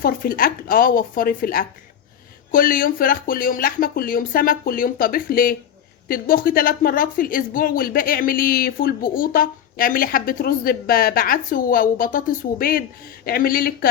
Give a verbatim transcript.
وفر في الاكل. اه وفري في الاكل، كل يوم فراخ، كل يوم لحمه، كل يوم سمك، كل يوم طبيخ. ليه؟ تطبخي ثلاث مرات في الاسبوع والباقي اعملي فول بقوطه، اعملي حبه رز بعدس وبطاطس وبيض، اعملي لك